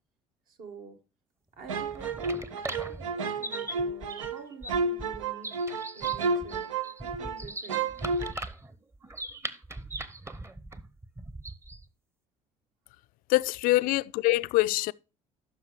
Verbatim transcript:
So I would like to ask you a question over here. How long do you need a nature to feel refreshed? That's really a great question.